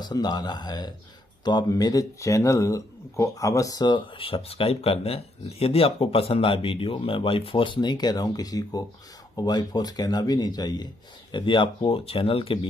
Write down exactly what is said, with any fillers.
पसंद आ रहा है तो आप मेरे चैनल को अवश्य सब्सक्राइब कर दें। यदि आपको पसंद आए वीडियो, मैं बाई फोर्स नहीं कह रहा हूँ किसी को, और बाई फोर्स कहना भी नहीं चाहिए। यदि आपको चैनल के